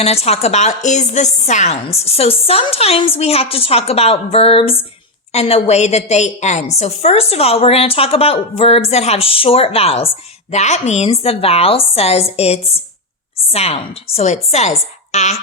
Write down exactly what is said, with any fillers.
going to talk about is the sounds. So sometimes we have to talk about verbs and the way that they end. So first of all, we're going to talk about verbs that have short vowels. That means the vowel says its sound. So it says a,